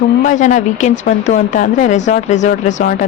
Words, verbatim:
ತುಂಬ ಜನ ವೀಕೆಂಡ್ಸ್ ಬಂತು ಅಂತ ಅಂದರೆ ರೆಸಾರ್ಟ್ ರೆಸಾರ್ಟ್ ರೆಸಾರ್ಟ್